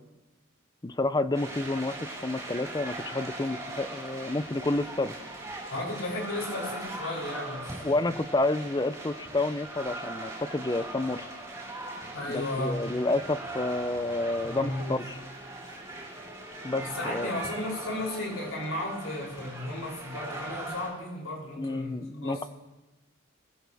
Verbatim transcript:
بصراحة قدموا سيزون وحش هما التلاتة، ما كنتش حد فيهم يستحق. آه، ممكن يكون ليستر. انا كنت بحب ليستر سيتي شويه يعني بس. وأنا كنت عايز إبسويتش تاون يصعد عشان فاقد سام مرسي. بس آه، ايوه. للأسف آه، ده ما حصلش. بس بس عادي آه، عصام مرسي عصام مرسي كان معاهم في في هم في الدوري العام، صعب بيهم برضه ممكن مم، ممكن خلاص.